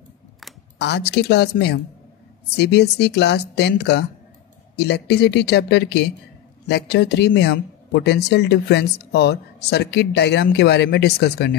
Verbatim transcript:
आज के क्लास में हम सीबीएसई क्लास टेंथ का इलेक्ट्रिसिटी चैप्टर के लेक्चर थ्री में हम पोटेंशियल डिफरेंस और सर्किट डायग्राम के बारे में डिस्कस करने